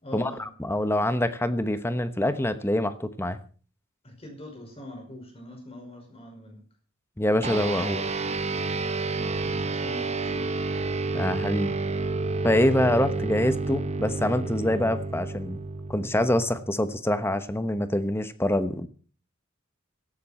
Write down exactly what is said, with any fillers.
في اه، مطعم، او لو عندك حد بيفنن في الاكل هتلاقيه محطوط معاه. اكيد دوته بس انا ما اعرفوش، انا اسمع اول مره اسمع عنه منك. يا باشا ده هو هو. خلصانه ماشي. يا حبيبي. فايه بقى، رحت جهزته، بس عملته ازاي بقى عشان كنتش عايز اوسخ اقتصاد الصراحة، عشان امي ما ترمينيش بره